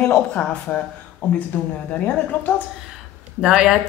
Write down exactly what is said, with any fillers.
Een hele opgave om dit te doen, Danielle, klopt dat? Nou ja,